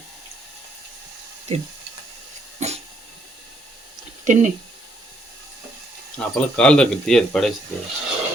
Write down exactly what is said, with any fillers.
తిన్ని అప్పల కాలు దగ్గర తీయదు పడేసి